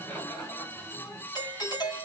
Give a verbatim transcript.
(no speech)